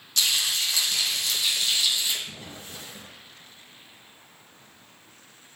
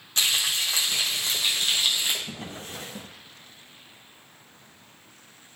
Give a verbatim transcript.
(no speech)